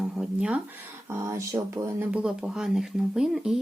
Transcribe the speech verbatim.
дня, щоб не було поганих новин і